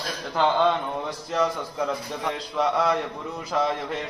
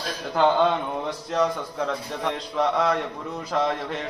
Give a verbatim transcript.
यथा आनो वस्य संस्करद्यथेष्वाय पुरुषाय भेष